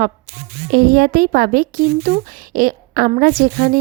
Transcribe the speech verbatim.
সব এরিয়াতেই পাবে, কিন্তু আমরা যেখানে